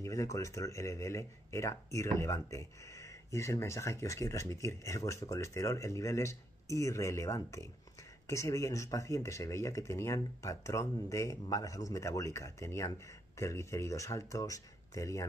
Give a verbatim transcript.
El nivel del colesterol L D L era irrelevante. Y ese es el mensaje que os quiero transmitir. Es vuestro colesterol, el nivel es irrelevante. ¿Qué se veía en esos pacientes? Se veía que tenían patrón de mala salud metabólica. Tenían triglicéridos altos, tenían